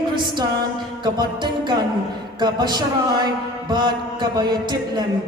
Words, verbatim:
Kristan kabatengkan kabasharai bad kabayatit lem